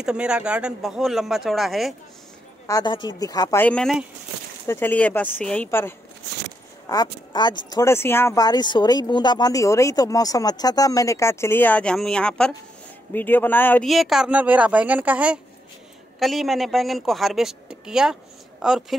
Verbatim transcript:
तो मेरा गार्डन बहुत लंबा चौड़ा है, आधा चीज़ दिखा पाए मैंने। तो चलिए बस यहीं पर आप आज थोड़े सी यहाँ बारिश हो रही, बूंदाबांदी हो रही, तो मौसम अच्छा था। मैंने कहा चलिए आज हम यहाँ पर वीडियो बनाएं। और ये कार्नर मेरा बैंगन का है। कल ही मैंने बैंगन को हार्वेस्ट किया और फिर